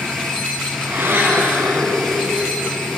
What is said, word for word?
(no speech)